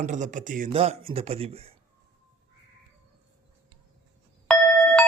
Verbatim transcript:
பற்றியும் தான் இந்த பதிவு.